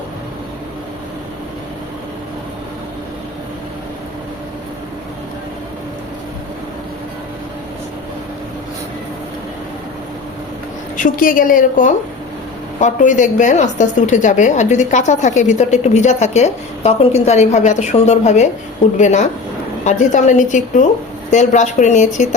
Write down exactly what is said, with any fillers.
শুকিয়ে গেলে এরকম অটোই দেখবেন আস্তে আস্তে উঠে যাবে। আর যদি কাঁচা থাকে, ভিতরটা একটু ভিজা থাকে, তখন কিন্তু আর এইভাবে এত সুন্দরভাবে উঠবে না। আর যেহেতু আমরা নিচে একটু তেল ব্রাশ করে নিয়েছি,